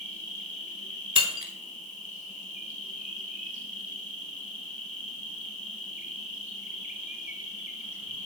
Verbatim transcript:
(no speech)